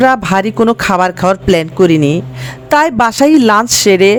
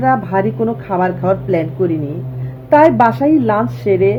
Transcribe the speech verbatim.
ভারী কোনো খাবার খাওয়ার প্ল্যান করিনি, তাই বাসায় লাঞ্চ সেরে